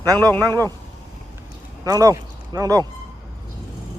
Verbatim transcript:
นั่งลงนั่งลงนั่งลงนั่งลง